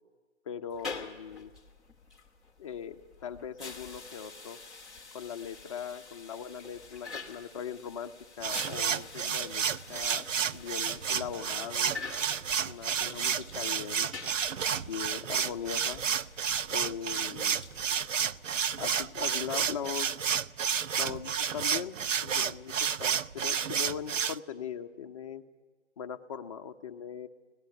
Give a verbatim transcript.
pero eh, tal vez alguno que otro con la letra, con una buena letra, una, una letra bien romántica, o un ritmo de música bien elaborado, una, una música bien, bien armoniosa. Eh, así, así la, la voz, la voz también tiene, tiene buen contenido, tiene buena forma o tiene